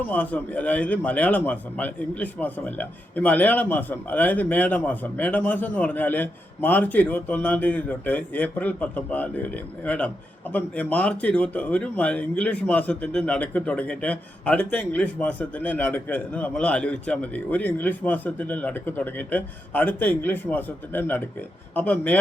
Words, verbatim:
മാസം, അതായത് മലയാള മാസം, ഇംഗ്ലീഷ് മാസമല്ല, ഈ മലയാള മാസം അതായത് മേടമാസം. മേടമാസം എന്ന് പറഞ്ഞാൽ മാർച്ച് ഇരുപത്തൊന്നാം തീയതി തൊട്ട് ഏപ്രിൽ പത്തൊമ്പതാം തീയതി വരെ മേടം. അപ്പം മാർച്ച് ഇരുപത്തി ഒരു ഇംഗ്ലീഷ് മാസത്തിൻ്റെ നടുക്ക് തുടങ്ങിയിട്ട് അടുത്ത ഇംഗ്ലീഷ് മാസത്തിൻ്റെ നടുക്ക് എന്ന് നമ്മൾ ആലോചിച്ചാൽ മതി. ഒരു ഇംഗ്ലീഷ് മാസത്തിൻ്റെ നടുക്ക് തുടങ്ങിയിട്ട് അടുത്ത ഇംഗ്ലീഷ് മാസത്തിൻ്റെ നടുക്ക്. അപ്പം മേ